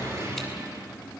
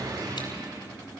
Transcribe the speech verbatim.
(no speech)